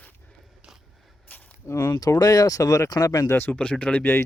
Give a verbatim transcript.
ਥੋੜ੍ਹਾ ਜਿਹਾ ਸਬਰ ਰੱਖਣਾ ਪੈਂਦਾ ਸੁਪਰ ਸੀਡਰ ਵਾਲੀ ਬਿਜਾਈ